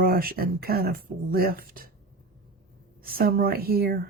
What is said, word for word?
brush and kind of lift some right here.